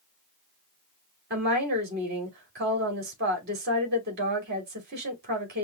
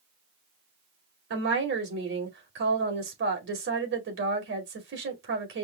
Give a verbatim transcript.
A miners' meeting called on the spot decided that the dog had sufficient provocation